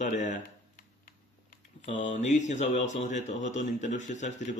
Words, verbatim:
tady je. Uh, nejvíc mě zaujalo samozřejmě tohleto Nintendo šedesát čtyři,